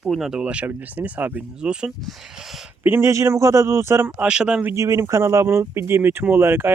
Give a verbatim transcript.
buna da ulaşabilirsiniz. Haberiniz olsun. Benim diyeceğim bu kadar dostlarım. Aşağıdan videoyu benim kanala abone olup bildiğimi tüm olarak